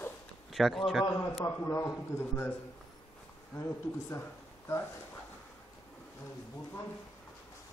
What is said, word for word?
Čak, čak. Važno je tako uravno tukaj da vleze. Eno tukaj se tak. Eno izbutvam.